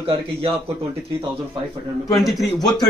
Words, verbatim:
करके ये आपको तेईस हज़ार पाँच सौ में तेईस वो